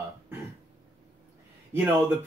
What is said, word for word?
you know, the